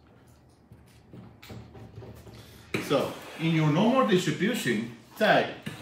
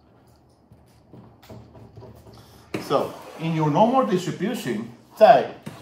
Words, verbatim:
So in your normal distribution, 在